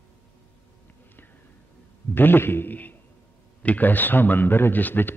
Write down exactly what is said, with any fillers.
दिल ही एक ऐसा मंदिर है जिस